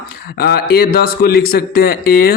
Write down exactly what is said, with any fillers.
ए दस को लिख सकते हैं ए